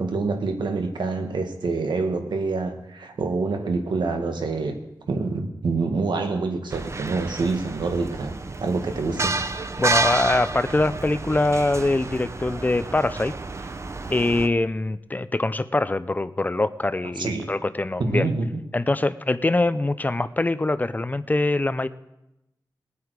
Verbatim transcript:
ejemplo, una película americana, este, europea, o una película, no sé, mm, algo muy exótico, ¿no? Suiza, nórdica, algo que te guste. Bueno, aparte de las películas del director de Parasite, eh, te, te conoces Parasite por, por el Oscar y sí. toda la cuestión, ¿no? Bien. Entonces, él tiene muchas más películas que realmente la mayoría